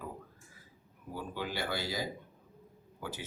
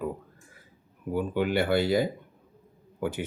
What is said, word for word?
গুণ করলে হয়ে যায় পঁচিশ